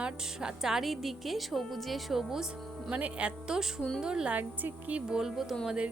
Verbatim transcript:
আর চারিদিকে সবুজে সবুজ, মানে এত সুন্দর লাগছে কি বলবো তোমাদের।